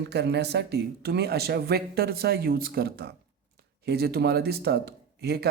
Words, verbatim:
करण्यासाठी तुम्ही अशा वेक्टरचा यूज करता. हे जे तुम्हाला दिसतात हे